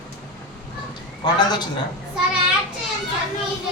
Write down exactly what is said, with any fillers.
Water వచ్చిందా?